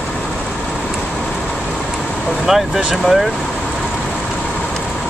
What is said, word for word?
of the night vision mode.